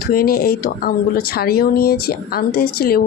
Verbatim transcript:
ধুয়ে নিয়ে এই তো আমগুলো ছাড়িয়েও নিয়েছি। আনতে এসেছি লেবু